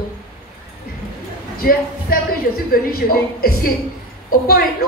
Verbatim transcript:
Dieu sait que je suis venu jeûner. Est-ce que au point